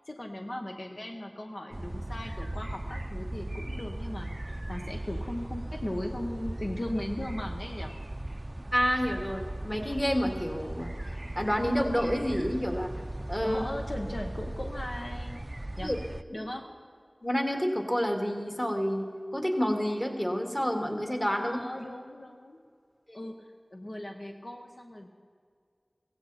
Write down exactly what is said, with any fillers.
Chứ còn nếu mà mấy cái game mà câu hỏi đúng sai, kiểu khoa học các thứ thì cũng được, nhưng mà mà sẽ kiểu không không kết nối, không tình thương mến thương bằng ấy nhỉ. À hiểu rồi, mấy cái game mà kiểu đoán ý đồng đội gì ấy, kiểu là ờ, ờ chuẩn chuẩn cũng cũng hay nhỉ. Được không? Món ăn yêu thích của cô là gì, sau rồi cô thích màu gì các kiểu, sau rồi mọi người sẽ đoán đúng không? Ờ, đúng đúng. Ừ, vừa là về cô xong rồi